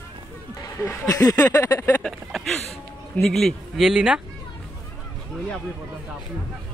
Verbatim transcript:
निघली गेली ना, गेली आपली पतंग आपली.